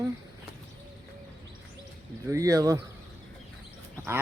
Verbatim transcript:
જોઈએ હવે